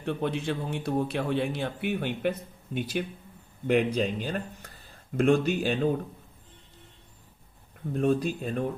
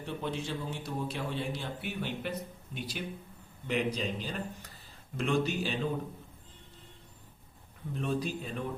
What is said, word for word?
पे पॉजिटिव होंगी तो वो क्या हो जाएंगी आपकी वहीं पे नीचे बैठ जाएंगे, है ना। Below the anode, below the anode